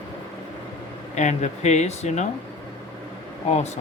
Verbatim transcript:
and the face, you know, awesome.